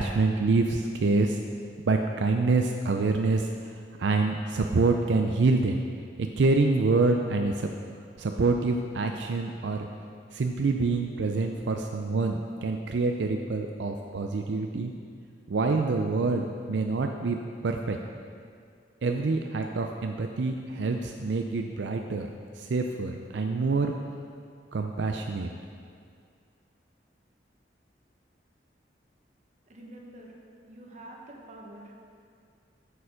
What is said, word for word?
Attachment leaves scars, but kindness, awareness, and support can heal them. A caring word and a sup- supportive action or simply being present for someone can create a ripple of positivity. While the world may not be perfect, every act of empathy helps make it brighter, safer, and more compassionate. Remember, you have the power.